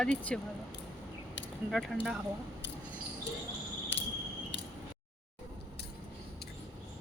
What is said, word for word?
দিচ্ছে ভালো, ঠান্ডা ঠান্ডা হাওয়া।